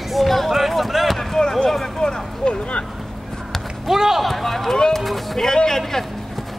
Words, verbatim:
Brezza, brezza, ancora, ancora, ancora. Uno! Vai, vai, vai. Mica, mica, mica.